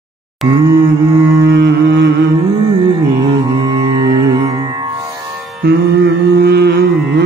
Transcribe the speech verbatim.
Mm-hmm. Mm-hmm.